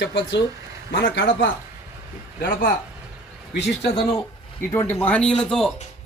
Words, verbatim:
చెప్పచ్చు. మన కడప గడప విశిష్టతను ఇటువంటి మహనీయులతో